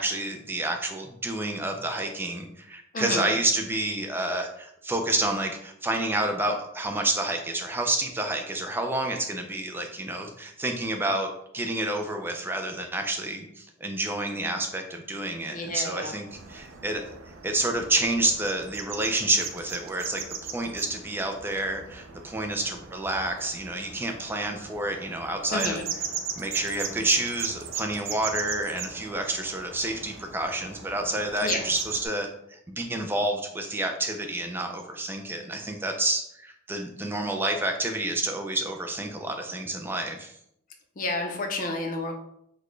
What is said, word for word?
actually the actual doing of the hiking, 'cause I Mhm. used to be, uh, focused on, like, finding out about how much the hike is, or how steep the hike is, or how long it's gonna be, like, you know, thinking about getting it over with rather than actually enjoying the aspect of doing it, and so I Yeah. think it it sort of changed the the relationship with it, where it's like the point is to be out there, the point is to relax, you know, you can't plan for it, you know, outside of Mhm. make sure you have good shoes, plenty of water, and a few extra sort of safety precautions, but outside of that, you're just Yes. supposed to be involved with the activity and not overthink it, and I think that's the the normal life activity is to always overthink a lot of things in life. Yeah, unfortunately, in the world